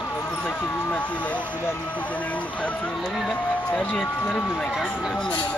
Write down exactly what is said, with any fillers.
Buradaki hizmet ile güler yüzlü deneyimli personelleriyle tercih ettikleri bir mekan.